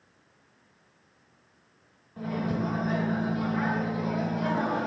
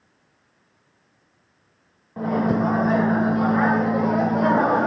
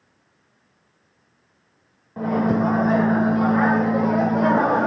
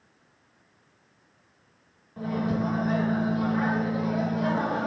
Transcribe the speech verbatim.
(no speech)